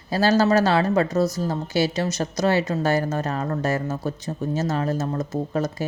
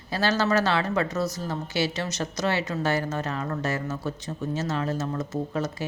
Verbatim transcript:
എന്നാൽ നമ്മുടെ നാടൻ ബഡ് റോസിൽ നമുക്ക് ഏറ്റവും ശത്രുവായിട്ടുണ്ടായിരുന്ന ഒരാളുണ്ടായിരുന്നു. കൊച്ചു കുഞ്ഞുനാളിൽ നമ്മൾ പൂക്കളൊക്കെ